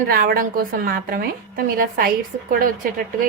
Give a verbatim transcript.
రావడం కోసం మాత్రమే మొత్తం ఇలా సైడ్స్ కూడా వచ్చేటట్టుగా